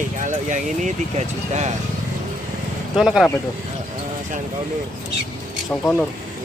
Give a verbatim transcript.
Kalau yang ini tiga juta. Itu anak kenapa itu? Uh, uh, Sangkonur. Sangkonur.